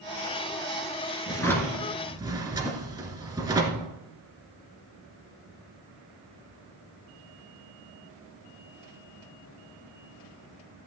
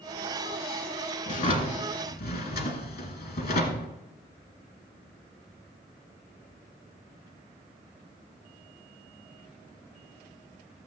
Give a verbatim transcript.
(no speech)